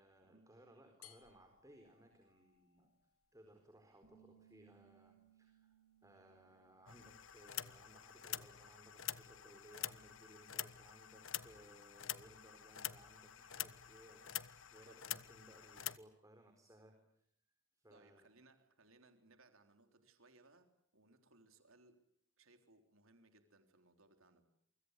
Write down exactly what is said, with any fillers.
القاهرة لا القاهرة معبية أماكن تقدر تروحها وتخرج فيها. آه عندك آه عندك حديقة الأوطان، عندك الحديقة الدولية، عندك بير البرد، عندك آه ويندرلاند، عندك مش عارف إيه، غير الأماكن بقى اللي جوه القاهرة نفسها. ف طيب خلينا خلينا نبعد عن النقطة دي شوية بقى، وندخل لسؤال شايفه مهم جدا في الموضوع بتاعنا ده.